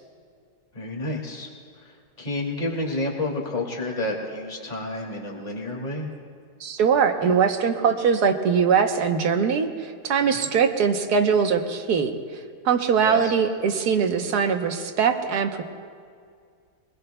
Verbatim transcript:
Very nice. Can you give an example of a culture that views time in a linear way? Sure, in Western cultures like the U S and Germany, time is strict and schedules are key. Yes. Punctuality is seen as a sign of respect and